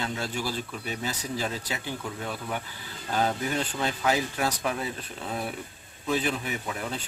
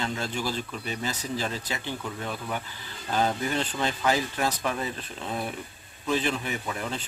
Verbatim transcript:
আমরা যোগাযোগ করবে, মেসেঞ্জারে চ্যাটিং করবে, অথবা বিভিন্ন সময় ফাইল ট্রান্সফারের প্রয়োজন হয়ে পড়ে। অনেক